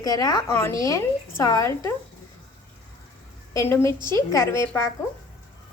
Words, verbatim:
దగ్గర onion, salt, ఎండుమిర్చి, కరివేపాకు,